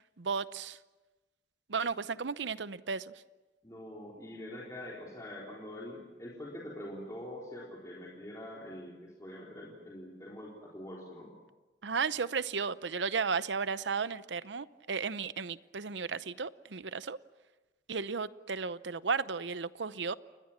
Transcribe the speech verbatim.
bots. Bueno, cuestan como quinientos mil pesos. No, y ven acá, o sea, cuando él, él fue el que te preguntó, cierto, que metiera el, que se podía meter el, el termo al- a tu bolso, ¿no? Ajá, él se ofreció, pues yo lo llevaba así abrazado en el termo, eh, en mi, en mi, pues en mi bracito, en mi brazo, y él dijo, te lo, te lo guardo, y él lo cogió